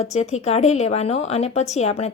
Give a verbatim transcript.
વચ્ચેથી કાઢી લેવાનો અને પછી આપણે